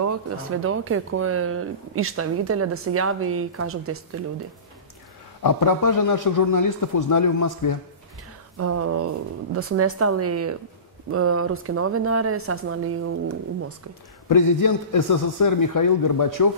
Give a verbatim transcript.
svedoke koje išta vidjeli da se javi i kažu gdje su ti ljudi. A пропажа наших журналистов узнали в Москве? Da su nestali ruske novinare saznali u Moskvi. Президент СССР Михаил Горбачев